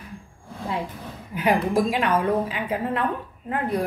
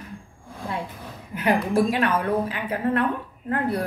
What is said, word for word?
Đây bưng cái nồi luôn, ăn cho nó nóng, nó vừa